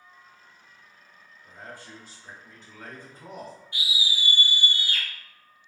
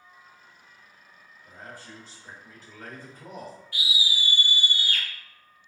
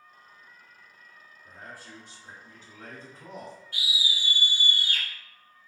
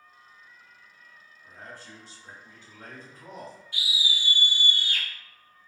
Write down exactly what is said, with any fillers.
Perhaps you expect me to lay the cloth.